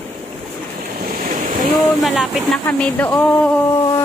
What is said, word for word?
Ayun, malapit na kami doon.